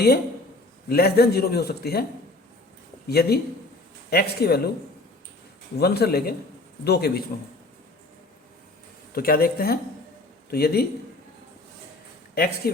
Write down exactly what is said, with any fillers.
ये less than zero भी हो सकती है यदि x की वैल्यू वन से लेके दो के बीच में हो। तो क्या देखते हैं, तो यदि x की